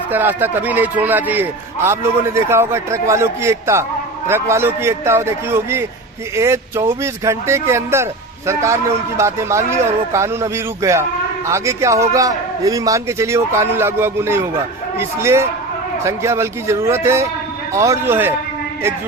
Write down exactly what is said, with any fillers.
इसका रास्ता कभी नहीं छोड़ना चाहिए। आप लोगों ने देखा होगा ट्रक वालों की एकता, ट्रक वालों की एकता देखी होगी कि एक चौबीस घंटे के अंदर सरकार ने उनकी बातें मान ली और वो कानून अभी रुक गया। आगे क्या होगा ये भी मान के चलिए, वो कानून लागू वागू नहीं होगा। इसलिए संख्या बल की जरूरत है और जो है एक